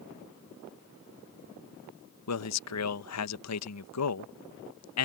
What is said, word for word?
Well, his grill has a plating of gold,